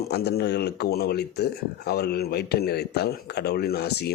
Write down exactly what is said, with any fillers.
அந்தணர்களுக்கு உணவளித்து அவர்களின் வயிற்றை நிறைத்தால் கடவுளின் ஆசியும்